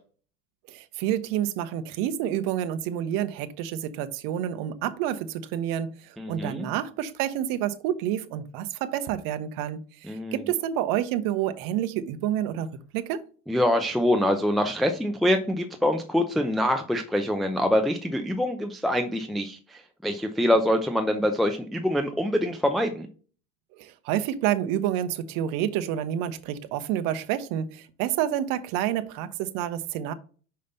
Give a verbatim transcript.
Viele Teams machen Krisenübungen und simulieren hektische Situationen, um Abläufe zu trainieren. Und Mhm. danach besprechen sie, was gut lief und was verbessert werden kann. Gibt Mhm. es denn bei euch im Büro ähnliche Übungen oder Rückblicke? Ja, schon. Also nach stressigen Projekten gibt es bei uns kurze Nachbesprechungen, aber richtige Übungen gibt es da eigentlich nicht. Welche Fehler sollte man denn bei solchen Übungen unbedingt vermeiden? Häufig bleiben Übungen zu theoretisch oder niemand spricht offen über Schwächen. Besser sind da kleine praxisnahe Szena